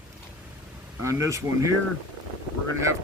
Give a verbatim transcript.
On this one here, we're going to have